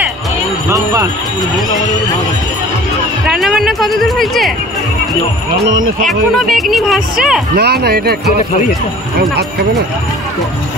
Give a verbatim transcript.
রান্না বান্না কত দূর হয়েছে? এখনো বেগনি ভাসছে? না না, এটা খালি ভাত খাবে না।